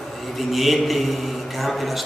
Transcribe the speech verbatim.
i vigneti, i campi, la